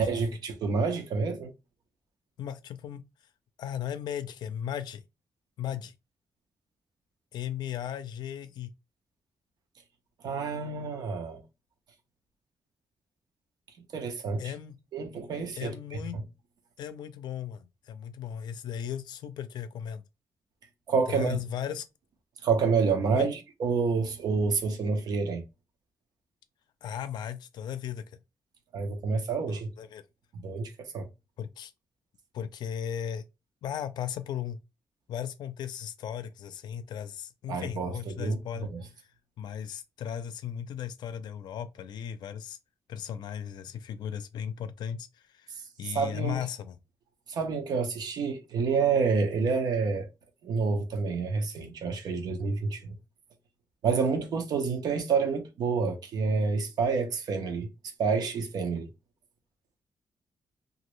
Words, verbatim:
Magic, tipo mágica mesmo? Ma- tipo, ah, não é Magic, é Magi. Magi. M A G I. Ah, que É, interessante. Não, não conhecia é também, muito, não. é muito bom, mano. É muito bom. Esse daí eu super te recomendo. Qual que é, Traz me- vários. qual que é melhor, Oi? Magic ou, ou Soussono Frieren? Ah, Magi, toda a vida, cara. Aí eu vou começar hoje. Toda a vida. Boa indicação. Porque, porque ah, passa por um, vários contextos históricos, assim, traz. Ai, Enfim, não vou gosto, te dar viu? spoiler, Gosto. mas traz, assim, muito da história da Europa ali, vários personagens, assim, figuras bem importantes. E é Sabe um, massa, mano. sabe um que eu assisti? Ele é, ele é novo também, é recente. Eu acho que é de dois mil e vinte e um. Mas é muito gostosinho, tem uma história muito boa, que é Spy X Family. Spy X Family.